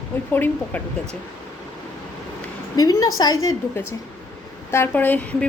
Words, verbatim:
ওই ফড়িং পোকা ঢুকেছে, বিভিন্ন সাইজের ঢুকেছে। তারপরে